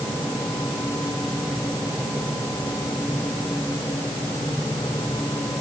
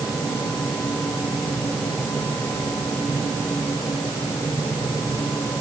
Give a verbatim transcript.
(no speech)